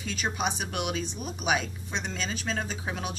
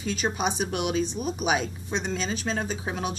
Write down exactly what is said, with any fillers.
future possibilities look like for the management of the criminal